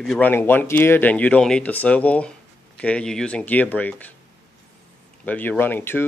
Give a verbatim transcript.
If you're running one gear, then you don't need the servo. Okay, you're using gear brake. But if you're running two,